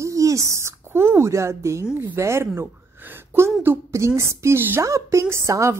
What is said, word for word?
e escura de inverno, quando o príncipe já pensava